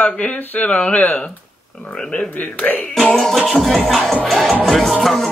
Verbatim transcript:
Talking his shit on here. I'm gonna run that bitch right.